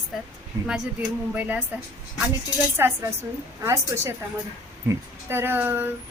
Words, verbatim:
असतात, माझे दीर मुंबईला असतात, आम्ही तिघच सासरासून असतो शेतामध्ये. तर